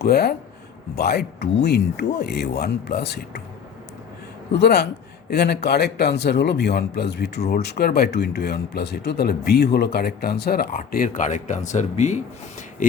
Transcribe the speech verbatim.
Square by two into A one plus A two. সুতরাং এখানে correct answer হলো V one plus V tour whole square by two into A one plus A two. তাহলে B হলো correct answer, আটের correct answer B.